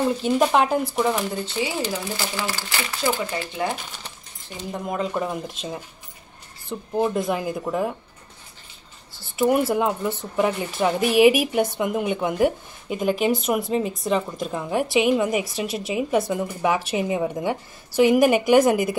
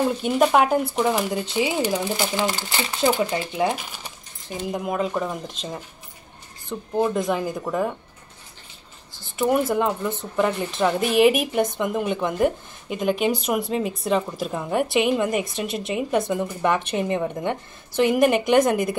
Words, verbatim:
உங்களுக்கு இந்த பேட்டர்ன்ஸ் கூட வந்துருச்சு. இதில் வந்து பார்த்தீங்கன்னா உங்களுக்கு ஸ்டிச் சோக்கர் டைப்பில் ஸோ இந்த மாடல் கூட வந்துருச்சுங்க. சூப்பர் டிசைன் இது கூட. ஸோ ஸ்டோன்ஸ் எல்லாம் அவ்வளோ சூப்பராக கிளிட்டர் ஆகுது. ஏடி ப்ளஸ் வந்து உங்களுக்கு வந்து இதில் கெம் ஸ்டோன்ஸுமே மிக்ஸ்டாக கொடுத்துருக்காங்க. செயின் வந்து எக்ஸ்டென்ஷன் செயின் ப்ளஸ் வந்து உங்களுக்கு பேக் செயினுமே வருதுங்க. ஸோ இந்த நெக்லஸ் அண்ட் இதுக்கு